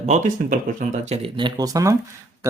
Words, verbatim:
बहुत ही simple question था। चलिए नेक्स्ट क्वेश्चन हम